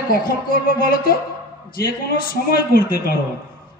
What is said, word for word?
কখন করবো বলো তো? যে কোনো সময় করতে পারো।